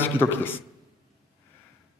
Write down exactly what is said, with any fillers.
式時です。